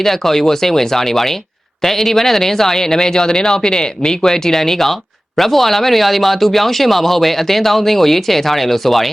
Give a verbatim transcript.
တက်ခေါ်ယူဖို့စိတ်ဝင်စားနေပါတယ်။ The Independent သတင်းစာရဲ့နာမည်ကျော်သတင်းတော်ဖြစ်တဲ့မီကွယ်ဒီလန်နီက Bradford လာမယ့်နေရာဒီမှာသူပြောင်းရွှေ့မှာမဟုတ်ပဲအသင်းတောင်းအသင်းကိုရွေးချယ်ထားတယ်လို့ဆိုပါတယ်